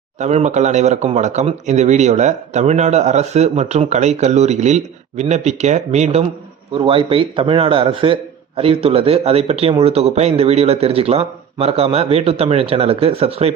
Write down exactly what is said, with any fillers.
தமிழ் மக்கள் அனைவருக்கும் வணக்கம். இந்த வீடியோவில் தமிழ்நாடு அரசு மற்றும் கலை கல்லூரிகளில் விண்ணப்பிக்க மீண்டும் ஒரு வாய்ப்பை தமிழ்நாடு அரசு அறிவித்துள்ளது. அதை பற்றிய முழு தொகுப்பை இந்த வீடியோவில் தெரிஞ்சுக்கலாம். மறக்காமல் வே டூ தமிழ் சேனலுக்கு சப்ஸ்கிரைப்